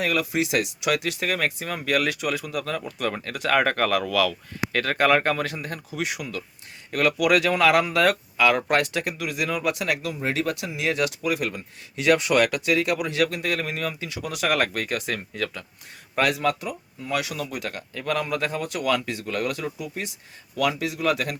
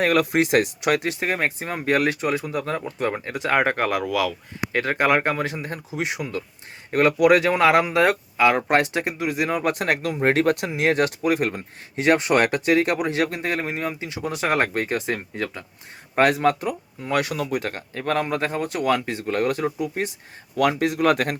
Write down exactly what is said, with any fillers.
এগুলো free size ছয়ত্রিশ থেকে ম্যাক্সিমাম বিয়াল্লিশ চুয়াল্লিশ পর্যন্ত আপনারা পড়তে পারবেন। এটা হচ্ছে আরেকটা কালার, ওয়াও, এটার কালার কম্বিনেশন দেখেন খুবই সুন্দর। এগুলো পরে যেমন আরামদায়ক আর প্রাইসটা কিন্তু রিজনেবল পাচ্ছেন, একদম রেডি পাচ্ছেন, নিয়ে জাস্ট পরে ফেলবেন। হিজাব সহ একটা চেরি কাপড় হিজাব কিনতে গেলে মিনিমাম তিনশো পঞ্চাশ টাকা লাগবে। এই সেম হিজাবটা প্রাইস মাত্র নয়শো নব্বই টাকা। এবার আমরা দেখা হচ্ছে ওয়ান পিসগুলো, এগুলো ছিল টু পিস। ওয়ান পিসগুলো দেখেন